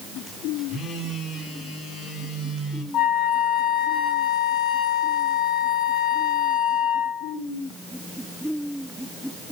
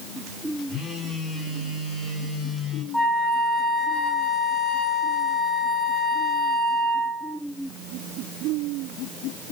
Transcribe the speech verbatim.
(no speech)